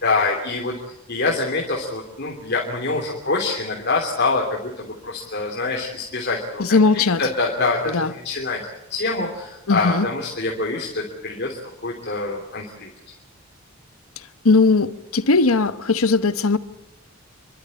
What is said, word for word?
Да, и вот и я заметил, что вот, ну, я, мне уже проще иногда стало как будто бы просто, знаешь, избежать этого конфликта, Замолчать. да, да, даже не Да. начинать эту тему, а, Мгм. потому что я боюсь, что это перейдет в какой-то конфликт. Ну, теперь я хочу задать самый